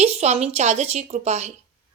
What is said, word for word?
ही स्वामींची आजची कृपा आहे.